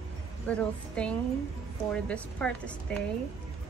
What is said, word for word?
little thing for this part to stay.